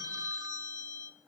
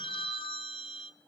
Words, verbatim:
(no speech)